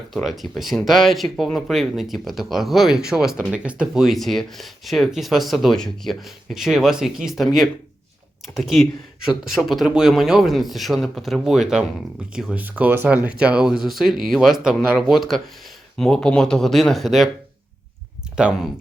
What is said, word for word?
типу сінтайчик повнопривідний, типу такого. Якщо у вас там якась теплиця є, ще якийсь у вас садочок є, якщо у вас якісь там є такі, що, що потребує маневреності, що не потребує там якихось колосальних тягових зусиль, і у вас там наработка по мотогодинах іде там